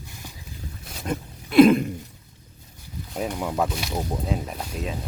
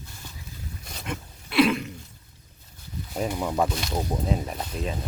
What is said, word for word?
Ayan ang mga bagong tubo na yan, lalaki yan.